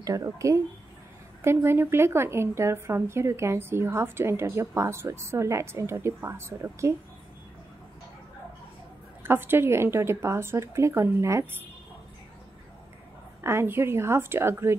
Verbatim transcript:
enter. Okay, then when you click on enter, from here you can see you have to enter your password. So let's enter the password. Okay, after you enter the password, click on next, and here you have to agree